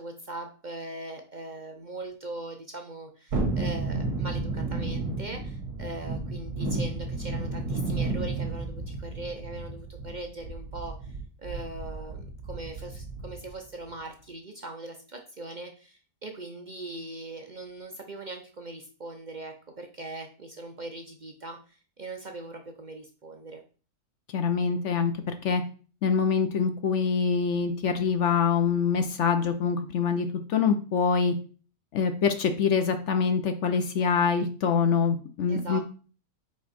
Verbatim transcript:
WhatsApp, ehm, molto diciamo, ehm, maleducatamente, ehm, quindi dicendo che c'erano tantissimi errori che avevano dovuti corre che avevano dovuto correggerli un po', ehm, come fos come se fossero martiri diciamo della situazione e quindi non non sapevo neanche come rispondere, ecco, perché mi sono un po' irrigidita e non sapevo proprio come rispondere. Chiaramente, anche perché nel momento in cui ti arriva un messaggio, comunque prima di tutto non puoi, ehm, percepire esattamente quale sia il tono, mh, Esa mh.